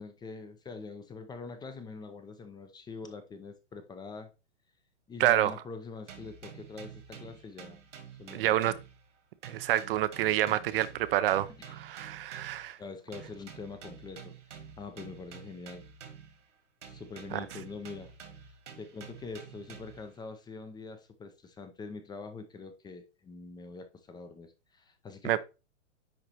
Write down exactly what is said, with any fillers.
el que se haya, usted prepara una clase, me la guardas en un archivo, la tienes preparada y ya la Claro, próxima vez que le toque otra vez esta clase ya ya solo uno, exacto, uno tiene ya material preparado. cada vez que va a ser un tema completo. Ah, pues me parece genial, súper genial. Ah, Pues no, mira, te cuento que estoy súper cansado, ha sido un día súper estresante en mi trabajo y creo que me voy a acostar a dormir. Así que me,